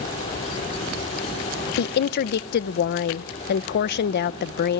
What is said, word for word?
He interdicted wine and portioned out the brandy.